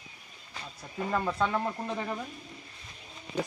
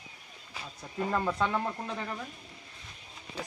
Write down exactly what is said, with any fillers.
আচ্ছা তিন নাম্বার, চার নাম্বার কোনটা দেখাবেন?